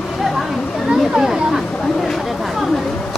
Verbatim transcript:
你也可以来看，我在看。